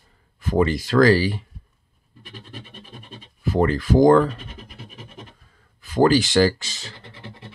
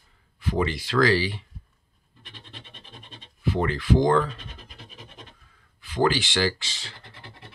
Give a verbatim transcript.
forty-three, forty-four, forty-six,